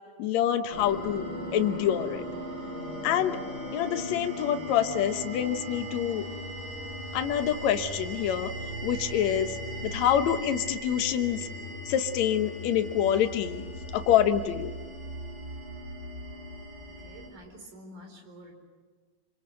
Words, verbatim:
learned how to endure it. And you know, the same thought process brings me to another question here, which is that how do institutions sustain inequality according to you? Okay, thank you so much for